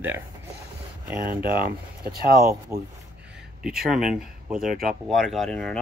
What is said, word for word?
there. And um, the towel will determine whether a drop of water got in or not.